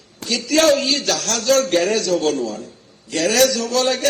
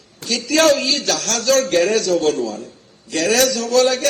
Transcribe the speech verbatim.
কেতিয়াও ই জাহাজৰ গেৰেজ হ'ব নোৱাৰে। গেৰেজ হ'ব লাগে